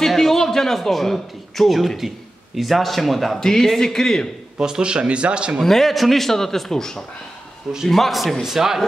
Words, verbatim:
Ti ovdje nas doveo. Čuti, čuti. Izašćemo odavde. Ti si kriv. Poslušaj, izašćemo odavde. Neću ništa da te slušam. Maksimi se, ajde.